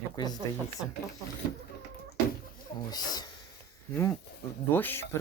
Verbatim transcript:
якось здається. Ось. Ну, дощ